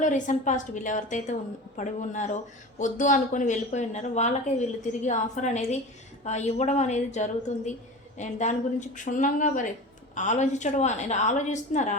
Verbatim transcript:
Recent past వీళ్ళు ఎవరికైతే పడి ఉన్నారో వద్దు అనుకుని వెళ్ళిపోయి ఉన్నారో వాళ్ళకే వీళ్ళు తిరిగి ఆఫర్ అనేది ఇవ్వడం అనేది జరుగుతుంది. అండ్ దాని గురించి క్షుణ్ణంగా మరి ఆలోచించడం ఆలోచిస్తున్నారా